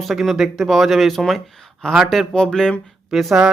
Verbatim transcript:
সমস্যা কিন্তু দেখতে পাওয়া যাবে এই সময়। হার্টের প্রবলেম, প্রেশার